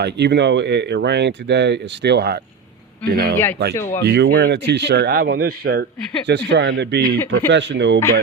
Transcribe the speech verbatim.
Like, even though it, it rained today, it's still hot. You know, mm-hmm. yeah, like you're wearing a t-shirt. I have on this shirt just trying to be professional, but